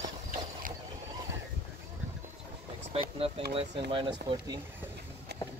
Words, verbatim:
Expect nothing less than minus fourteen.